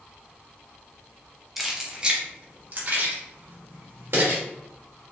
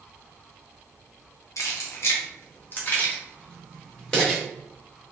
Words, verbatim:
(no speech)